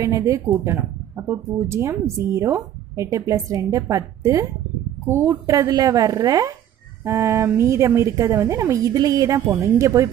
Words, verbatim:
என்னது கூட்டணும். அப்போ பூஜ்ஜியம் ஜீரோ எட்டு ப்ளஸ் ரெண்டு பத்து கூட்டுறதுல வர்ற மீதம் இருக்கிறத வந்து நம்ம இதுலேயே தான் போடணும். இங்கே போய்